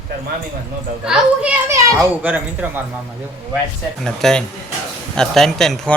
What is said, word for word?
તાર મામી માં નો દાવ આવું હે હવે આવું કરે મિત્ર માર મામા જો WhatsApp ને તૈન આ તૈન તૈન ફોન